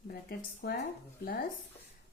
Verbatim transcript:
bracket square plus